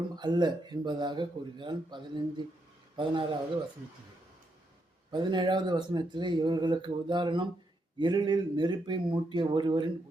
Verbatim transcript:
அல்ல என்பதாக கூறுகிறான் பதினைந்து பதினாறாவது வசனத்தில். பதினேழாவது வசனத்தில் இவர்களுக்கு உதாரணம் இருளில் நெருப்பை மூட்டிய ஒருவரின்